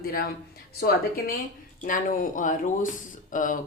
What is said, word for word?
so ಅದಕ್ಕೆ ನಾನು rose